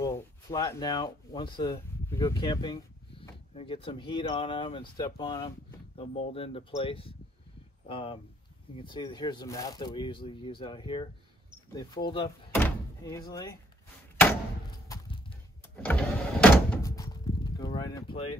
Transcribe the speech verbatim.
will flatten out once the, we go camping. We get some heat on them and step on them, they'll mold into place. Um, you can see that here's the mat that we usually use out here. They fold up easily, go right in place.